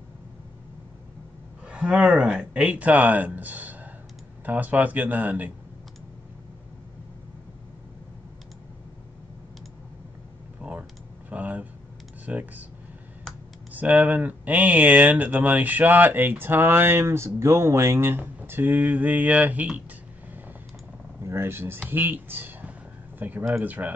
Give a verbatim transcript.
All right, eight times. Top spot's getting the handing. Four, five, six, seven, and the money shot eight times going to the uh, Heat. Congratulations, Heat. Thank you very much,